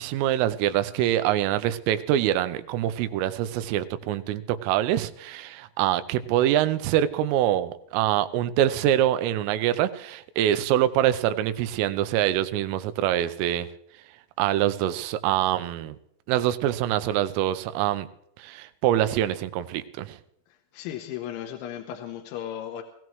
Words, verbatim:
muchísimo de las guerras que habían al respecto y eran como figuras hasta cierto punto intocables, ah, que podían ser como ah, un tercero en una guerra, eh, solo para estar beneficiándose a ellos mismos a través de a los dos, am, las dos personas o las dos am, poblaciones en conflicto. Sí, sí, bueno, eso también pasa mucho hoy